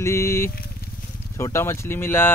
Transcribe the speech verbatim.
छोटा मछली मिला।